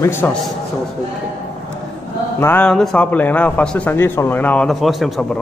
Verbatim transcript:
Mix sauce sauce okay. நான் வந்து சாப்பிடல, ஏன்னா ஃபஸ்ட்டு சஞ்சய் சொல்லணும், ஏன்னா அவன் வந்து ஃபர்ஸ்ட் டைம் சாப்பிட்றான்.